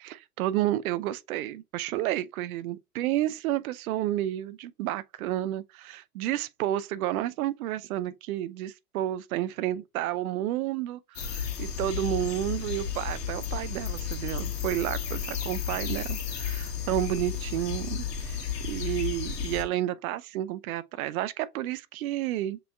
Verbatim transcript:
Todo mun eu gostei, apaixonei com ele. Pensa numa pessoa humilde, bacana, disposto, igual nós estamos conversando aqui, disposto a enfrentar o mundo e todo mundo, e o pai até o pai dela, você viu, ela foi lá conversar com o pai dela, tão bonitinho, e e ela ainda tá assim com o pé atrás. Acho que é por isso que